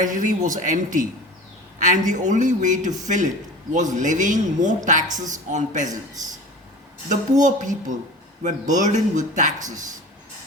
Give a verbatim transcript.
treasury was empty and the only way to fill it was levying more taxes on peasants. The poor people were burdened with taxes